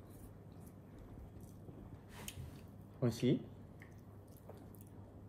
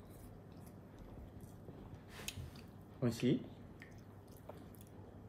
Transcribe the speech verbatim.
おいしい？